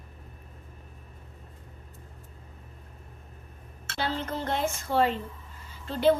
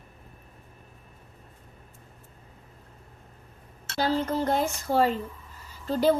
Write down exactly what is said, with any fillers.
Assalamualaikum guys, how are you? Today